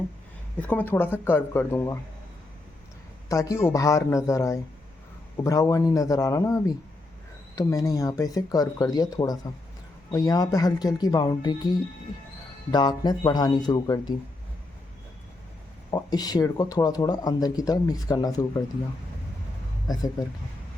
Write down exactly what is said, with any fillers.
इसको मैं थोड़ा सा कर्व कर दूंगा ताकि उभार नज़र आए। उभरा हुआ नहीं नज़र आ रहा ना अभी, तो मैंने यहाँ पे इसे कर्व कर दिया थोड़ा सा, और यहाँ पे हल्की हल्की बाउंड्री की डार्कनेस बढ़ानी शुरू कर दी और इस शेड को थोड़ा थोड़ा अंदर की तरफ मिक्स करना शुरू कर दिया ऐसे करके।